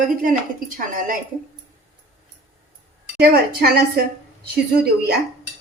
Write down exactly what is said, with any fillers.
बघितलं ना किती छान आलाय. त्यावर छान असं शिजू देऊया.